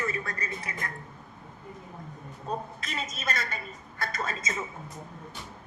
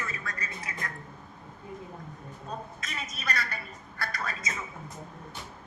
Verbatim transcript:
ഒരു ഉപദ്രവിക്കണ്ട. കൊക്കിന് ജീവനുണ്ടെങ്കിൽ അത് അടിച്ചു നോക്കും.